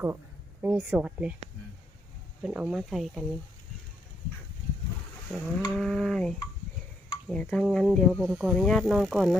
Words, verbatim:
เกาะนี่สวดเนี่ยมันเอามาใส่กันนี่ว้ายเดี๋ยวทางงั้นเดี๋ยวผมขออนุญาตนอนก่อนนะ